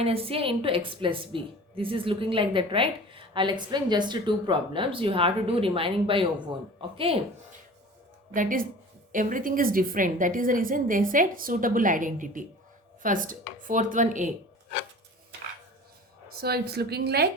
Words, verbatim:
minus a into x plus b. This is looking like that, right? I'll explain just two problems. You have to do remaining by your own. Okay. That is, everything is different. That is the reason they said suitable identity. First, fourth one A. So it's looking like